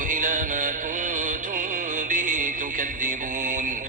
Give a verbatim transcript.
إلى ما كنتم به تكذبون